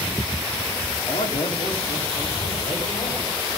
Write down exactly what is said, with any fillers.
Oh,